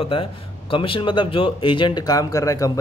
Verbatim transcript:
होता है। कमीशन मतलब जो एजेंट काम कर रहा है कंपनी